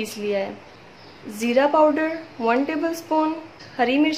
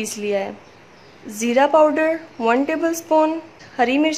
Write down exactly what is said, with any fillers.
Piece लिया है। ज़ीरा पाउडर वन टेबलस्पून, हरी मिर्च